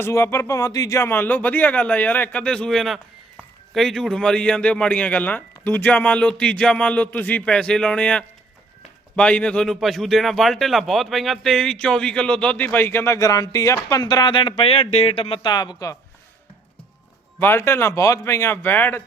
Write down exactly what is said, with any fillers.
ਸੂਆ ਪਰ ਭਾਵੇਂ ਤੀਜਾ ਮੰਨ ਲਓ ਵਧੀਆ ਗੱਲ ਆ ਯਾਰ। ਇੱਕ ਅੱਧੇ ਸੂਏ ਨਾ ਕਈ ਝੂਠ ਮਾਰੀ ਜਾਂਦੇ ਮਾੜੀਆਂ ਗੱਲਾਂ। ਦੂਜਾ ਮੰਨ ਲਓ ਤੀਜਾ ਮੰਨ ਲਓ ਤੁਸੀਂ ਪੈਸੇ ਲਾਉਣੇ ਆ ਬਾਈ ਨੇ ਤੁਹਾਨੂੰ ਪਸ਼ੂ ਦੇਣਾ। ਵੱਲ ਢੇਲਾਂ ਬਹੁਤ ਪਈਆਂ। ਤੇਈ ਚੌਵੀ ਕਿਲੋ ਦੁੱਧ ਦੀ ਬਾਈ ਕਹਿੰਦਾ ਗਾਰੰਟੀ ਆ। ਪੰਦਰਾਂ ਦਿਨ ਪਏ ਆ ਡੇਟ ਮੁਤਾਬਕ। ਵੱਲ ਢੇਲਾਂ ਬਹੁਤ ਪਈਆਂ। ਵੈੜ